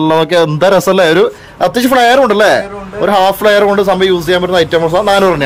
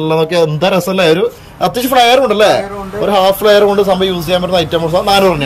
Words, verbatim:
നോക്കിയ എന്താ രസമല്ലേ, ഒരു അത്യാവശ്യം ഫ്ലെയറും ഉണ്ടല്ലേ, ഒരു ഹാഫ് ഫ്ലെയർ കൊണ്ട് സംഭവം യൂസ് ചെയ്യാൻ പറ്റുന്ന ഐറ്റംസ് നാനൂറ്